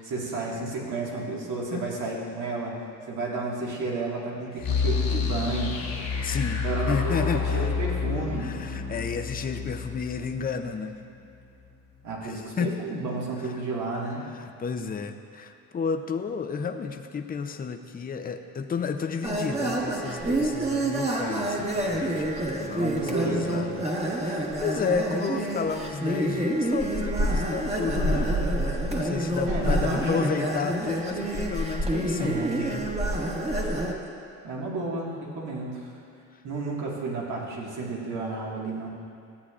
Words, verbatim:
Você sai, assim, você conhece uma pessoa, você vai sair com ela, você vai dar onde você cheira ela, ela tá com um cheiro de banho. Sim. Ela tá com um cheiro de perfume. É, e esse cheiro de perfume ele engana, né? Ah, por isso que os perfumes bons são feitos de lá, né? Pois é. Pô, eu tô. Eu realmente fiquei pensando aqui. É, eu, tô, eu tô dividido essas duas. Pois é, como eu vou ficar lá nos dez dias, não sei se dá vontade de aproveitar, mas eu pelo menos conhecer o que é. É uma boa, recomendo. Não, nunca fui na parte de sedentário ali, não.